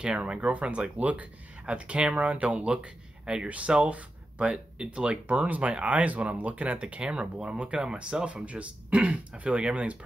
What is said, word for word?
camera. My girlfriend's like, look at the camera, don't look at yourself. But it like burns my eyes when I'm looking at the camera. But when I'm looking at myself, I'm just, I feel like everything's perfect.